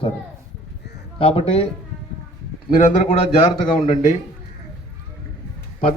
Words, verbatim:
కాబట్టి మీరందరూ కూడా జాగ్రత్తగా ఉండండి.